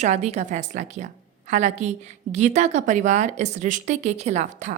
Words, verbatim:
शादी का फैसला किया। हालांकि गीता का परिवार इस रिश्ते के खिलाफ था।